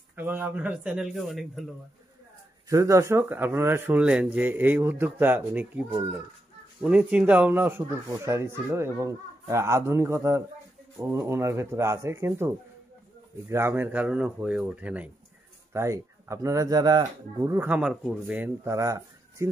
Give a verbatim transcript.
এবং আপনার চ্যানেলকে অনেক ধন্যবাদ। শুধু দর্শক, আপনারা শুনলেন যে এই উদ্যোক্তা উনি কি বললেন। উনি চিন্তা ভাবনাও শুধু প্রসারী ছিল এবং আধুনিকতার ওনার ভেতরে আছে, কিন্তু গ্রামের কারণে হয়ে ওঠে নাই। তাই আপনারা যারা গরুর খামার করবেন তারা